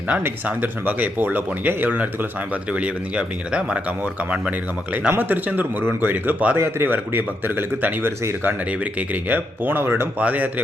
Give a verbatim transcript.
இன்னைக்கு சாமி தரிசனம் பார்க்க எப்போ உள்ள போனீங்க, எவ்வளவு நேரத்துக்குள்ள சாமி பார்த்துட்டு வெளியே வந்தீங்க அப்படிங்கிறத மறக்காம ஒரு கமெண்ட் பண்ணிருங்க மக்களே. நம்ம திருச்செந்தூர் முருகன் கோயிலுக்கு பாத யாத்திரை வரக்கூடிய பக்தர்களுக்கு தனி வரிசை இருக்கான்னு நிறைய பேர் கேட்குறீங்க. போன வருடம் பாத யாத்திரை